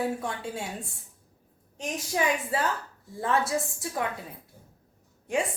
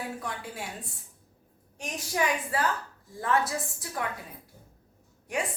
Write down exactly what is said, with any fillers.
continents, Asia is the largest continent. Yes,